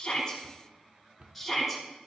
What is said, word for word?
Shit! Shit!